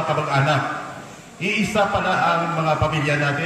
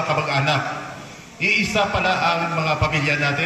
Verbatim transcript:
Kamag-anak. Iisa pala ang mga pamilya natin.